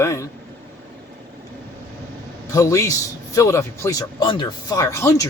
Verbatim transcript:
Police, Philadelphia police are under fire. Hundreds